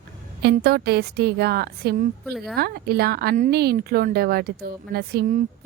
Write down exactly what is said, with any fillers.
ఎంతో టేస్టీగా, సింపుల్‌గా ఇలా అన్నీ ఇంట్లో ఉండే వాటితో మన సింపుల్